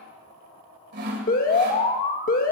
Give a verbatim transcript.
(no speech)